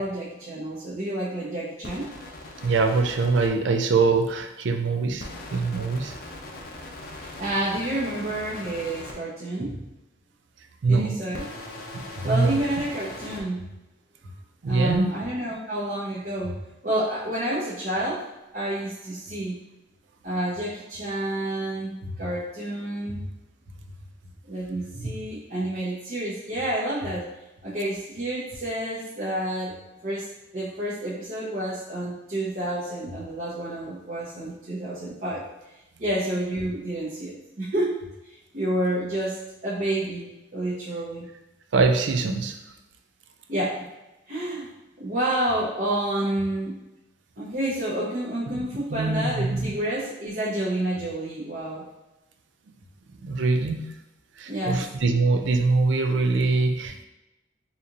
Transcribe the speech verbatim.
Jackie Chan also. Do you like like Jackie Chan? Yeah, for sure. I, I saw his movies. His movies. Uh, do you remember his cartoon? Did you No, saw it? Well, he no. made a cartoon. Yeah. Um, I don't know how long ago. Well, uh, when I was a child, I used to see uh, Jackie Chan cartoon. Let me see. Animated series. Yeah, I love that. Okay, so here it says that first the first episode was on two thousand and the last one was on two thousand five. Yeah, so you didn't see it. You were just a baby, literally. Five seasons. Yeah. Wow. On okay, so on Kung on Kung Fu Panda, the tigress is Angelina Jolie. Wow. Really? Oof, Yes. this, mo- this movie really